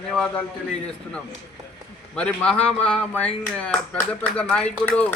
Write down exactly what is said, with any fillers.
ధన్యవాదాలు తెలియజేస్తున్నాం. మరి మహా మహా పెద్ద పెద్ద నాయకులు